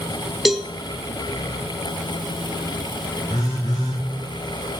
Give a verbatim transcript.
(no speech)